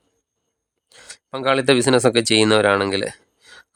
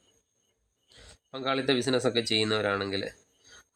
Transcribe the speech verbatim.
പങ്കാളിത്ത ബിസിനസ്സൊക്കെ ചെയ്യുന്നവരാണെങ്കിൽ